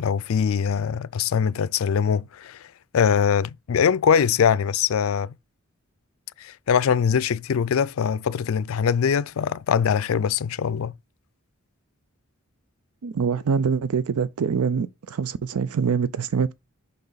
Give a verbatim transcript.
لو في آه، assignment هتسلمه. آه، بيبقى يوم كويس يعني، بس آه، فاهم عشان ما بننزلش كتير وكده، ففترة الامتحانات ديت فتعدي على خير بس إن شاء الله. هو احنا عندنا كده كده تقريبا خمسة وتسعين في المية من التسليمات